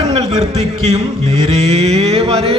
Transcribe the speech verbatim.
കീർത്തിക്കും നേരെ വരെ